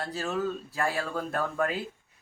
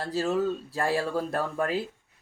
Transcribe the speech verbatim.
তানজিরুল জাই এলগন দেওয়ানবাড়ি